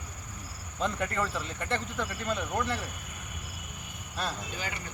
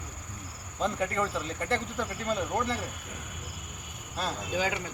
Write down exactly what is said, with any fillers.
ಬಂದು ಕಟ್ಟಿಗೆ ಹೊಡ್ತಾರಲ್ಲಿ ಕಟ್ಟೆ ಕೂತಾರೆ ಕಟ್ಟಿ ಮೇಲೆ ರೋಡ್ನಾಗ ಹಾಂ ಡಿವೈಡರ್ ಮೇಲೆ